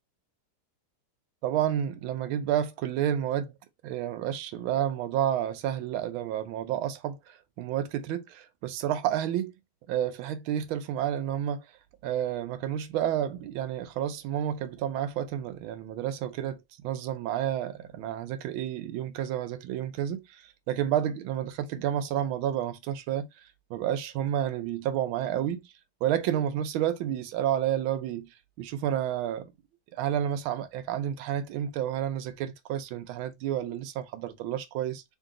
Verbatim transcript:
طبعًا لمّا جيت بقى في كُلّية المواد يعني ما بقاش بقى الموضوع سهل، لأ ده بقى الموضوع أصعب والمواد كترت، بس الصراحة أهلي آآ في الحتّة دي اختلفوا معايا لإن هُم آآ ما كانوش بقى يعني خلاص ماما كانت بتقعد معايا في وقت الم يعني المدرسة وكده تنظّم معايا أنا هاذاكر إيه يوم كذا وهاذاكر إيه يوم كذا، لكن بعد ج لمّا دخلت الجامعة الصراحة الموضوع بقى مفتوح شوية، ما بقاش هُم يعني بيتابعوا معايا أوي، ولكن هُم في نفس الوقت بيسألوا عليّا اللي هو بي بيشوفوا أنا هل أنا مثلًا عم يعني عندي امتحانات إمتى، وهل أنا ذاكرت كويس في الامتحانات دي والّا لسه ما حضّرتلهاش كويس؟